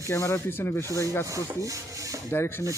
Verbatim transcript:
ক্যামেরার পিছনে বেশিরভাগই কাজ করছি, ডাইরেকশনে